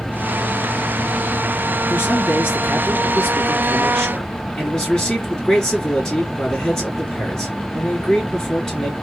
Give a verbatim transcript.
For some days the captain of the speaker came on shore, and was received with great civility by the heads of the pirates, and we agreed before to make